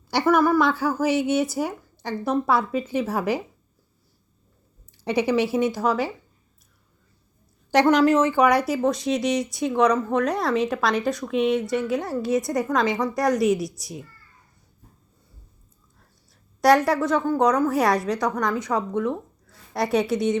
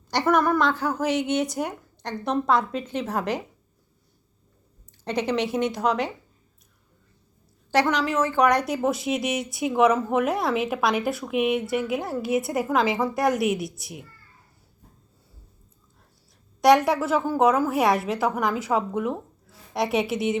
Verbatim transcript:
এখন আমার মাখা হয়ে গিয়েছে একদম পারফেক্টলিভাবে, এটাকে মেখে নিতে হবে। তো এখন আমি ওই কড়াইতে বসিয়ে দিয়েছি, গরম হলে আমি এটা পানিটা শুকিয়ে গেলে গিয়েছে, দেখুন আমি এখন তেল দিয়ে দিচ্ছি। তেলটা যখন গরম হয়ে আসবে তখন আমি সবগুলো একে একে দিয়ে দিব।